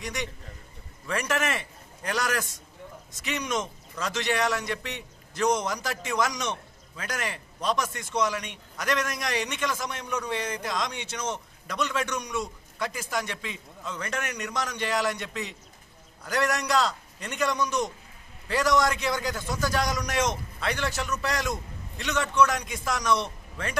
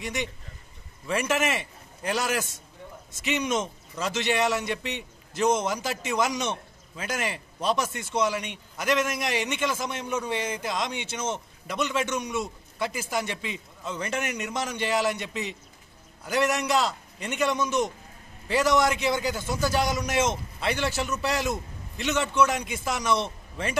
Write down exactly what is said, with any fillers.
వెంటనే ఎల్ఆర్ఎస్ స్కీమ్ను రద్దు చేయాలని చెప్పి జివో వన్ థర్టీ వన్ను వెంటనే వాపస్ తీసుకోవాలని, అదేవిధంగా ఎన్నికల సమయంలో నువ్వు ఏదైతే హామీ ఇచ్చినావో డబుల్ బెడ్రూమ్లు కట్టిస్తా అని చెప్పి అవి వెంటనే నిర్మాణం చేయాలని చెప్పి, అదేవిధంగా ఎన్నికల ముందు పేదవారికి ఎవరికైతే సొంత జాగాలు ఉన్నాయో ఐదు లక్షల రూపాయలు ఇల్లు కట్టుకోవడానికి ఇస్తా అన్నావో వెంటనే